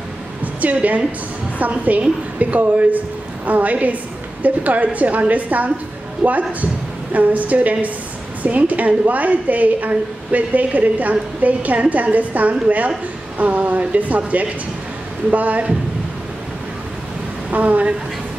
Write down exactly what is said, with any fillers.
students something because uh, it is difficult to understand what uh, students think and why they and they couldn't un they can't understand well uh, the subject, but uh,